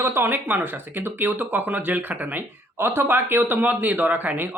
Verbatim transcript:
জগতে অনেক মানুষ আছে কিন্তু কেউ তো কখনো জেল খাটে নাই, অথবা কেউ তো মদ নিয়ে ধরা খায় নাই,